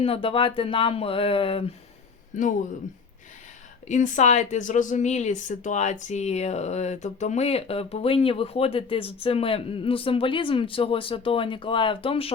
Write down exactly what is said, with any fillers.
давати нам е, ну, інсайти, зрозумілі ситуації. Тобто ми повинні виходити з цими, ну, символізмом цього Святого Ніколая в тому, що